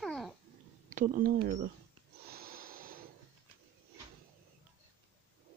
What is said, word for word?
Don't know either.